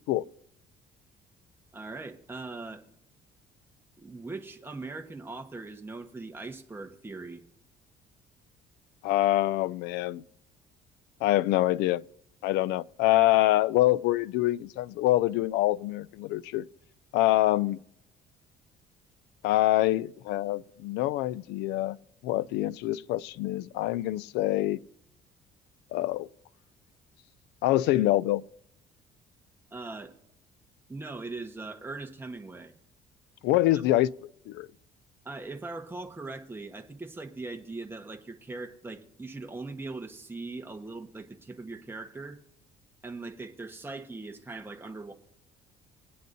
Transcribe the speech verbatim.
Cool. All right. Uh, which American author is known for the iceberg theory? Oh, man. I have no idea. I don't know. Uh, well, if we're doing, it sounds, well, they're doing all of American literature. Um, I have no idea what the answer to this question is. I'm going to say, oh, I'll say Melville. Uh, no, it is uh, Ernest Hemingway. What is the iceberg theory? Uh, if I recall correctly, I think it's like the idea that like your character, like you should only be able to see a little, like the tip of your character, and like the, their psyche is kind of like underwater.